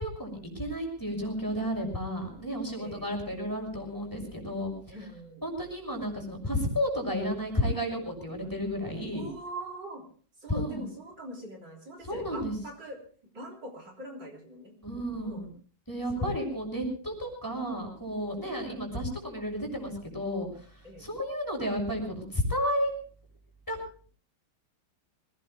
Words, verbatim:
旅行に行けないっていう状況であれば、ね、お仕事があるとかいろいろあると思うんですけど、本当に今なんかそのパスポートがいらない海外旅行って言われてるぐらい。そう、でもそうかもしれない。そうですね。万博、万国博覧会ですもんね。うん。でやっぱりこうネットとかこうね、今雑誌とかもいろいろ出てますけど、そういうのではやっぱりこの伝わり